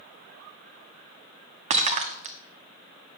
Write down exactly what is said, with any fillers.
(no speech)